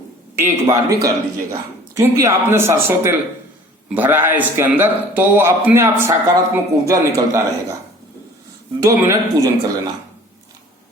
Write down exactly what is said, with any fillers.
एक बार भी कर लीजिएगा, क्योंकि आपने सरसों तेल भरा है इसके अंदर, तो वो अपने आप सकारात्मक ऊर्जा निकलता रहेगा। दो मिनट पूजन कर लेना।